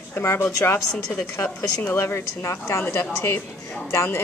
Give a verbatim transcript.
The marble drops into the cup, pushing the lever to knock down the duct tape, down the